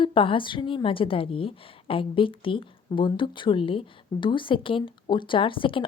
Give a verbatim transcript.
পাহাড় শ্রেণীর মাঝে দাঁড়িয়ে এক ব্যক্তি বন্দুক ছুড়লে দু সেকেন্ড ও চার সেকেন্ড